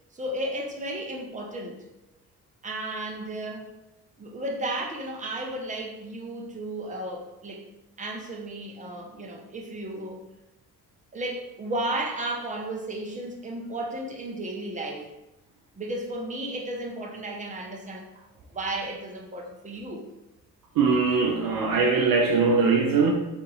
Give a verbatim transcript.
So i- it's very important. And uh, with that, you know, I would like you to uh, like answer me, uh, you know, if you like, why are conversations important in daily life? Because for me it is important. I can understand why it is important for you. Hmm, uh, I will let you know the reason.